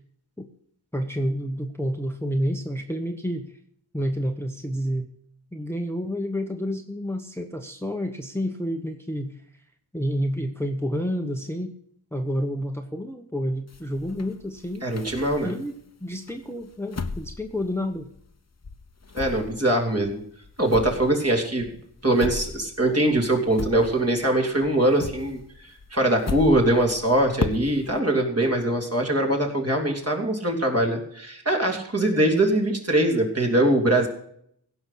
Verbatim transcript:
partindo do ponto do Fluminense, eu acho que ele meio que, como é que dá para se dizer, ganhou a Libertadores com uma certa sorte, assim, foi meio que foi empurrando, assim. Agora o Botafogo não, pô, ele jogou muito, assim. Era um timão, né? E despencou, né? Despencou do nada. É, não, bizarro mesmo. Não, o Botafogo, assim, acho que, pelo menos, eu entendi o seu ponto, né? O Fluminense realmente foi um ano, assim, fora da curva, deu uma sorte ali, tava jogando bem, mas deu uma sorte. Agora o Botafogo realmente tava mostrando trabalho, né? Acho que, inclusive, desde dois mil e vinte e três, né? Perdeu o Brasil